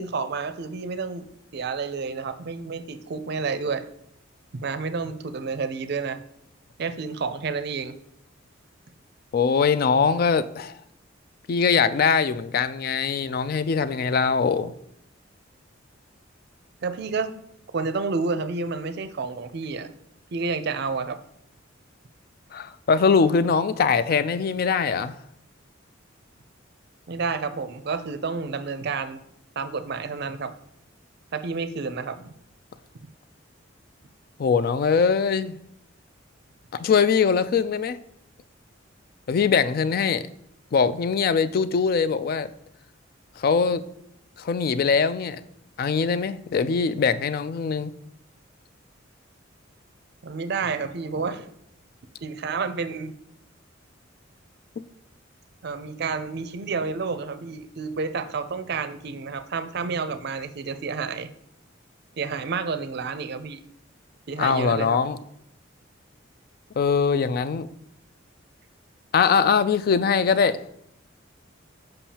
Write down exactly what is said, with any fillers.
ของมาก็คือพี่ไม่ต้องเสียอะไรเลยนะครับไม่ไม่ติดคุกไม่อะไรด้วยนะไม่ต้องถูกดำเนินคดีด้วยนะแค่คืนของแค่นั้นเองโอ้ยน้องก็พี่ก็อยากได้อยู่เหมือนกันไงน้องให้พี่ทำยังไงเล่าแล้วพี่ก็ควรจะต้องรู้ครับพี่ว่ามันไม่ใช่ของของพี่อ่ะพี่ก็ยังจะเอาอะครับสรุปคือน้องจ่ายแทนให้พี่ไม่ได้เหรอไม่ได้ครับผมก็คือต้องดำเนินการตามกฎหมายเท่านั้นครับถ้าพี่ไม่คืนนะครับโหน้องเอ้ยช่วยพี่คนละครึ่งได้ไหมเดี๋ยวพี่แบ่งเงินให้บอกเงียบๆเลยจู้ๆเลยบอกว่าเขาเขาหนีไปแล้วเนี่ยเอางี้ได้ไหมเดี๋ยวพี่แบ่งให้น้องครึ่งนึงมันไม่ได้ครับพี่เพราะว่าสินค้ามันเป็นมีการมีชิ้นเดียวในโลกนะครับพี่คือบริษัทเขาต้องการจริงนะครับถ้าถ้าไม่เอากลับมาเนี่ยคือจะเสียหายเสียหายมากกว่าหนึ่งล้านอีกครับพี่เสียหายเยอะเลยน้องเอออย่างนั้นอ่าอ่าอ่าพี่คืนให้ก็ได้